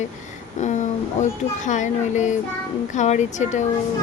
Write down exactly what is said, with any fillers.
ও একটু খায়, নইলে খাওয়ার ইচ্ছেটাও